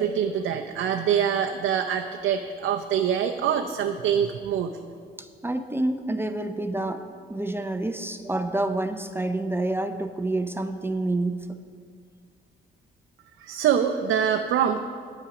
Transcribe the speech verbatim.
fit into that? Are they uh, the architect of the A I or something more? I think they will be the visionaries or the ones guiding the A I to create something meaningful. So the prompt